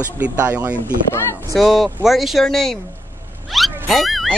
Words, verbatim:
Split tayo ngayon dito, no? So, where is your name? Hey?